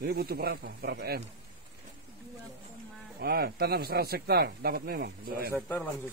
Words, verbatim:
Jadi butuh berapa? Berapa M? dua koma. Ah, tanam seratus hektar dapat memang. seratus hektar langsung.